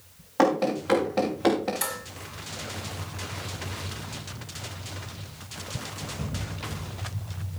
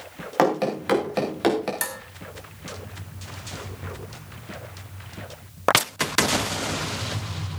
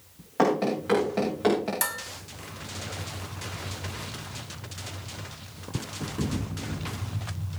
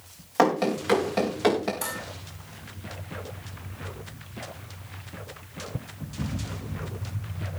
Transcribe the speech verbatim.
(no speech)